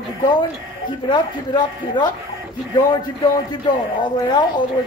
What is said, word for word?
Keep going. Keep it up. Keep it up. Keep it up. Keep going. Keep going. Keep going. All the way out. All the way